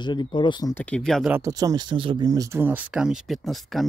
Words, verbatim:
Jeżeli porosną takie wiadra, to co my z tym zrobimy? Z dwunastkami, z piętnastkami?